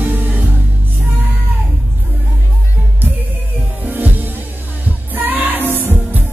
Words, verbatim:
(no speech)